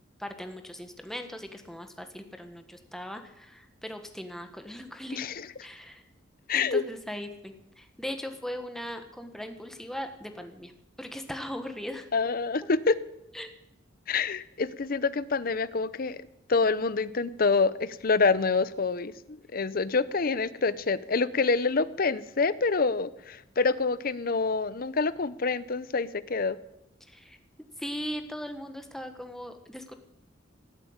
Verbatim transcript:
parten muchos instrumentos y que es como más fácil, pero no, yo estaba, pero obstinada con el ukulele. Entonces ahí fui. De hecho, fue una compra impulsiva de pandemia, porque estaba aburrida. Ah, es que siento que en pandemia como que todo el mundo intentó explorar nuevos hobbies. Eso, yo caí en el crochet. El ukelele lo pensé, pero, pero como que no, nunca lo compré, entonces ahí se quedó. Sí, todo el mundo estaba como